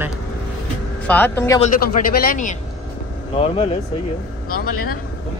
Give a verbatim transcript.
फाहद तुम क्या बोलते हो, कंफर्टेबल है नहीं है? नॉर्मल है, सही है, नॉर्मल है ना।